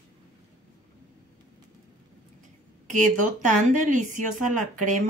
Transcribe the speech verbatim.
Quedó tan deliciosa la crema.